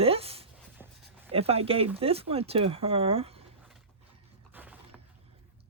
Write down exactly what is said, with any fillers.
this, if I gave this one to her,